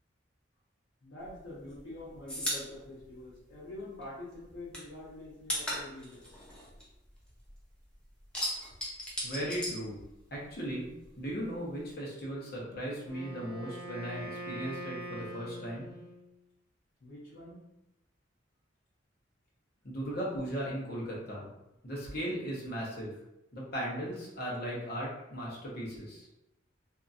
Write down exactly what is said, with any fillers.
That's the beauty of multicultural festivals. Everyone participates regardless of religion. Very true. Actually, do you know which festival surprised me the most when I experienced it for the first time? Which one? Durga Puja in Kolkata. The scale is massive. The pandals are like art masterpieces.